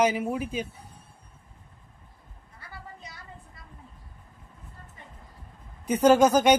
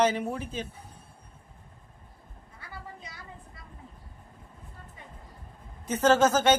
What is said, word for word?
आणि मोडीत येत तिसरं कसं काय